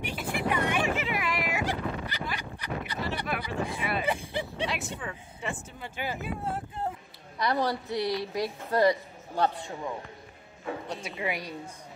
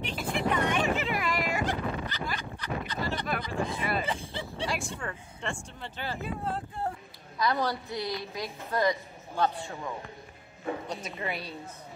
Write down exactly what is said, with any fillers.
Look at her hair. I'm going over the truck. Thanks for dusting my truck. You're welcome. I want the Bigfoot lobster roll with the greens.